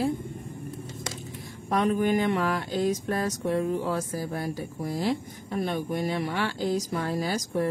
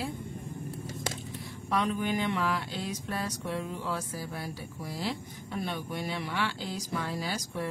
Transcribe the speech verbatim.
Pound queen ma h plus square root of seven the queen. I'm not going ma h minus square